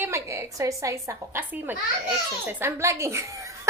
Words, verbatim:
Mag-exercise ako kasi mag-exercise. I'm vlogging.